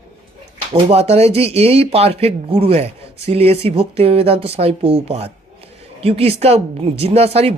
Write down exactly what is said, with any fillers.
वो बता रहे जी यही परफेक्ट गुरु है, इसलिए ऐसी भक्ति वेदांत स्वामी प्रभुपाद, क्योंकि इसका जितना सारी